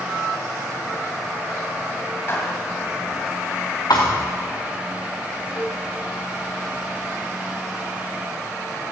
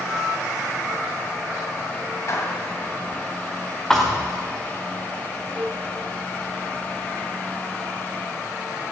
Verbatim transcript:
(no speech)